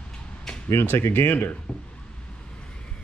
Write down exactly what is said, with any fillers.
We're gonna take a gander.